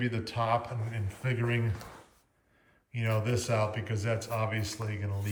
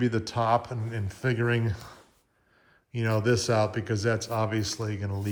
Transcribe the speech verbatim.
be the top and, and figuring, you know, this out, because that's obviously going to lead